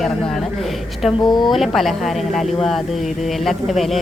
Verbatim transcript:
ഇറങ്ങുകയാണ്. ഇഷ്ടംപോലെ പലഹാരങ്ങൾ, അലുവ, അത് ഇത് എല്ലാത്തിൻ്റെ വില